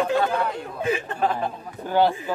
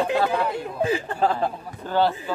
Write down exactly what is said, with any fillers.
Roscoe.